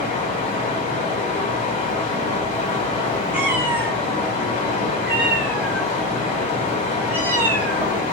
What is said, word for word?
(no speech)